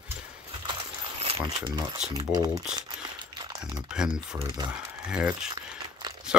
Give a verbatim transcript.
a bunch of nuts and bolts, and the pin for the hatch. So